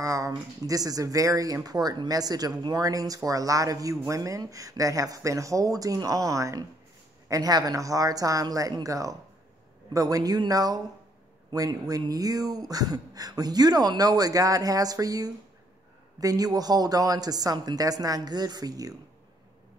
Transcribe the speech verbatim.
Um, this is a very important message of warnings for a lot of you women that have been holding on and having a hard time letting go. But when you know, when when you when you don't know what God has for you, then you will hold on to something that's not good for you.